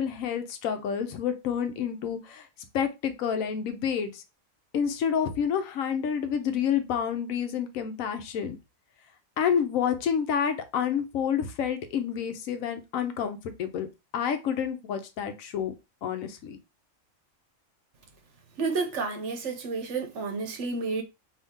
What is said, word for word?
health struggles were turned into spectacle and debates instead of you know handled with real boundaries and compassion. And watching that unfold felt invasive and uncomfortable. I couldn't watch that show, honestly. You know, the Kanye situation honestly made